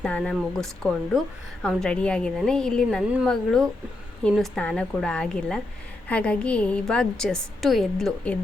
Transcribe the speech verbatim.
ಸ್ನಾನ ಮುಗಿಸ್ಕೊಂಡು ಅವ್ನು ರೆಡಿಯಾಗಿದ್ದಾನೆ. ಇಲ್ಲಿ ನನ್ನ ಮಗಳು ಇನ್ನೂ ಸ್ನಾನ ಕೂಡ ಆಗಿಲ್ಲ, ಹಾಗಾಗಿ ಇವಾಗ ಜಸ್ಟು ಎದ್ಲು ಎದ್ದು